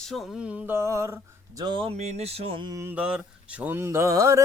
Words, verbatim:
সুন্দর জমিন সুন্দর সুন্দর